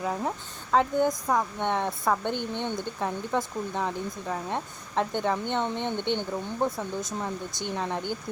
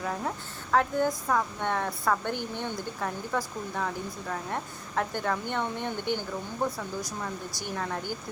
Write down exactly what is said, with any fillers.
சொல்கிறாங்க. அடுத்தது சப் சபரியுமே வந்துட்டு கண்டிப்பாக ஸ்கூல் தான் அப்படின்னு சொல்கிறாங்க. அடுத்து ரம்யாவுமே வந்துட்டு எனக்கு ரொம்ப சந்தோஷமாக இருந்துச்சு, நான் நிறைய